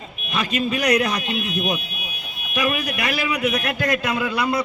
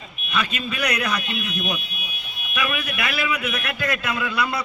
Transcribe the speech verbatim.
হাকিম বিলাই রে হাকিম দিছি বল তারপরে যে ডাইলের মধ্যে যে কাটতে কাটতে আমরা লম্বা